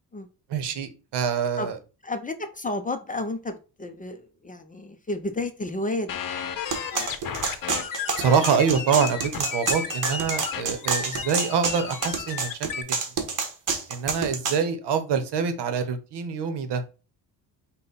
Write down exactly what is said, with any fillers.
إمم. ماشي، طب آآ قابلتك صعوبات بقى وأنت بت ب يعني في بداية الهواية دي؟ بصراحة أيوه طبعًا قابلتني صعوبات إن أنا آآ آآ إزاي أقدر أحسّن من شكل جسمي، إن أنا إزاي أفضل ثابت على روتين يومي ده.